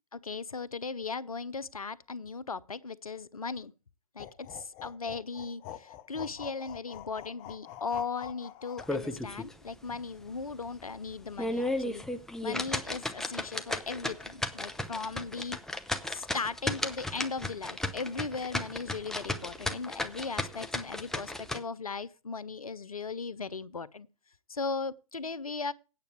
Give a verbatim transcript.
Okay, so today we are going to start a new topic which is money. Like it's a very crucial and very important. We all need to Voilà, fais tout de understand suite. like money. Who don't uh, need the money Manuel, il actually? fait plier. Money is essential for everything. Like from the starting to the end of the life. Everywhere money is really very important. In every aspect and every perspective of life, money is really very important. So today we are